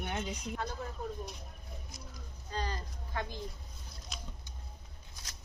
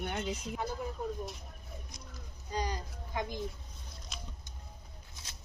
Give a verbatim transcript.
Recipe ভালো করে করবো। হ্যাঁ খাবি।